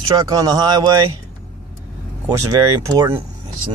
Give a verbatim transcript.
Truck on the highway, of course, very important.